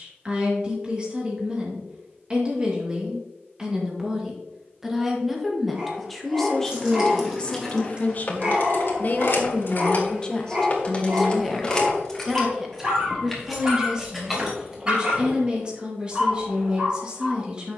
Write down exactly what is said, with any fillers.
I've deeply studied men, individually and in the body, but I have never met with true sociability except in friendship. They all know how to jest, and it is rare, delicate, refined jesting, which animates conversation and makes society charming.